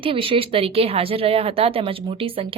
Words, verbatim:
વિશેષ તરીકે હાજર રહ્યા હતા તેમજ મોટી સંખ્યા